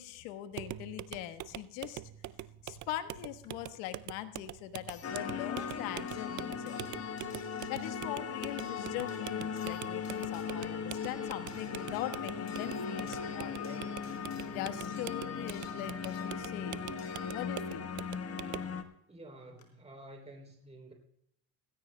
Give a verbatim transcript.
show the intelligence. He just spun his words like magic so that Akbar learns the answer himself. That is what real wisdom means, like making someone understand something without making them feel small, right? Their story is like what we say. What do you feel? Yeah, uh, I can see in the